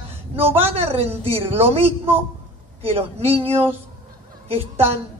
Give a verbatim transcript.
no van a rendir lo mismo que los niños que están